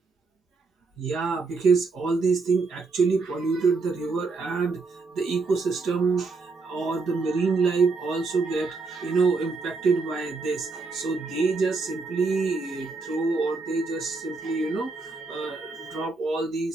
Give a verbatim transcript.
Yeah, because all these things actually polluted the river, and the ecosystem or the marine life also get, you know, impacted by this. So they just simply uh, throw, or they just simply, you know, uh, drop all these